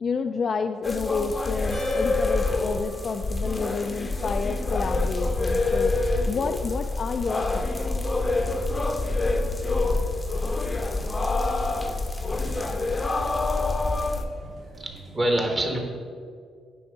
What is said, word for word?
you know, drives innovation, encourages responsible living, inspires collaboration. So, what what are your thoughts? Well, absolutely.